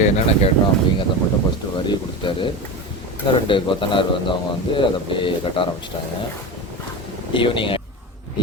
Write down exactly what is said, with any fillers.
என்னென்ன கேட்டோம் அப்படிங்கிறத மட்டும் ஃபஸ்ட்டு வரி கொடுத்துட்டாரு. இன்னும் ரெண்டு கொத்தனார் வந்து அவங்க வந்து அதை அப்படியே கட்ட ஆரம்பிச்சிட்டாங்க. ஈவினிங்